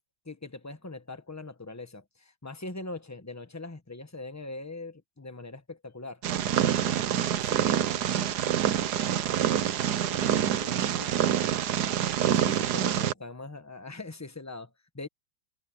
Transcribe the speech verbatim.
que, que te puedes conectar con la naturaleza. Más si es de noche, de noche las estrellas se deben ver de manera espectacular. Están más a, a- hacia ese lado. De